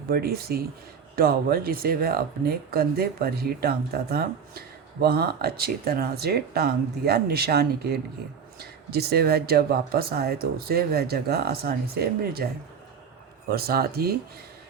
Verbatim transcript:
बड़ी सी टॉवल जिसे वह अपने कंधे पर ही टांगता था वहाँ अच्छी तरह से टांग दिया निशानी के लिए, जिससे वह जब वापस आए तो उसे वह जगह आसानी से मिल जाए। और साथ ही